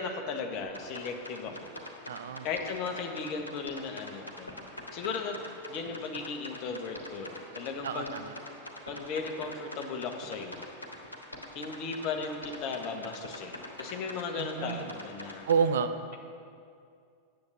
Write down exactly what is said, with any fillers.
Ako talaga, selective ako. Uh-huh. Kahit sa mga kaibigan ko rin na ano, siguro yan yung pagiging introvert ko. Talagang uh-huh. pag, pag very comfortable ako sa'yo, hindi pa rin kita babastusin. Kasi may mga ganun tao na. Oo nga.